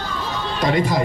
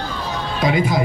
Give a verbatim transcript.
การได้ถ่าย